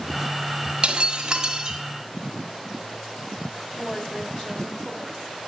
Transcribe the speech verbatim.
Or is this just a source?